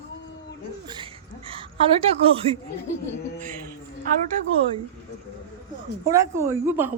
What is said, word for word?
আলোটা কই আলোটা কই ওরা কই গো বাবা